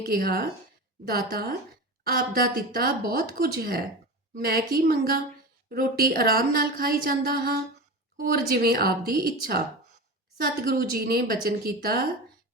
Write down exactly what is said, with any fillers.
ਕਿਹਾ, ਦਾਤਾ ਆਪ ਦਾ ਦਿੱਤਾ ਬਹੁਤ ਕੁਝ ਹੈ, ਮੈਂ ਕੀ ਮੰਗਾਂ, ਰੋਟੀ ਆਰਾਮ ਨਾਲ ਖਾਈ ਜਾਂਦਾ ਹਾਂ, ਹੋਰ ਜਿਵੇਂ ਆਪ ਦੀ ਇੱਛਾ। ਸਤਿਗੁਰੂ ਜੀ ਨੇ ਬਚਨ ਕੀਤਾ,